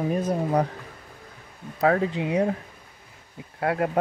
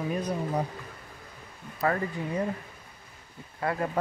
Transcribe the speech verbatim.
economiza uma, um par de dinheiro e caga